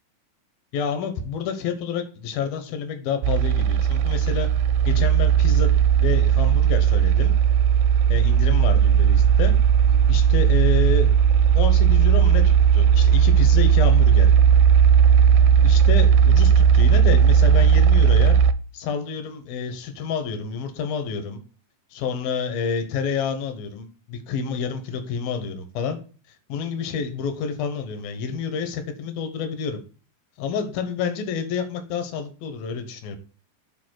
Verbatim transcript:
Ya ama burada fiyat olarak dışarıdan söylemek daha pahalıya geliyor. Çünkü mesela geçen ben pizza ve hamburger söyledim. E, indirim vardı Uber Eats'te. İşte e, on sekiz euro mu ne tuttu? İşte iki pizza, iki hamburger. İşte ucuz tuttu yine de. Mesela ben yirmi euroya sallıyorum, e, sütümü alıyorum, yumurtamı alıyorum. Sonra e, tereyağını alıyorum. Bir kıyma, yarım kilo kıyma alıyorum falan. Bunun gibi şey, brokoli falan alıyorum. Yani yirmi euroya sepetimi doldurabiliyorum. Ama tabii bence de evde yapmak daha sağlıklı olur. Öyle düşünüyorum.